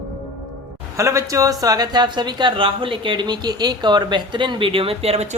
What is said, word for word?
Hello बच्चों, स्वागत है आप सभी का राहुल एकेडमी के एक और बेहतरीन वीडियो में। प्यारे बच्चों,